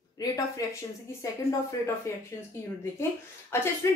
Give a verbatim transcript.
Rate of reaction की, second of rate of reaction की unit देखें। अच्छा स्टूडेंट,